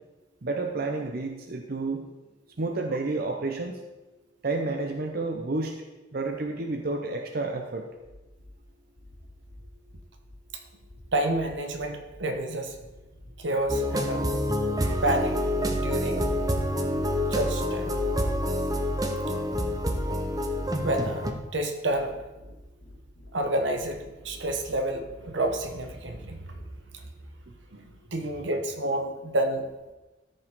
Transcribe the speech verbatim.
Better planning leads to smoother daily operations. Time management to boost productivity without extra effort. Time management reduces chaos and uh, panic during just time. When uh, tests are organized, stress level drops significantly. Team gets more done